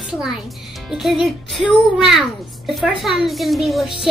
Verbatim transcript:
slime because there are two rounds. The first round is going to be with